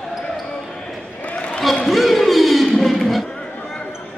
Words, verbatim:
A really great